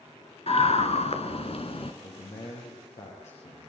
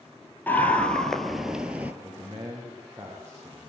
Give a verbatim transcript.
Recommend cats.